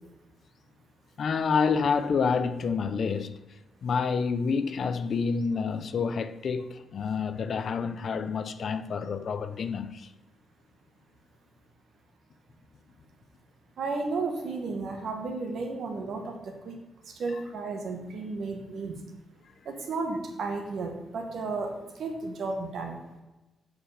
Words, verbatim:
Uh, I'll have to add it to my list. My week has been uh, so hectic uh, that I haven't had much time for uh, proper dinners. I know the feeling. I have been relying on a lot of the quick stir fries and pre-made meals. It's not ideal, but uh, it's get the job done.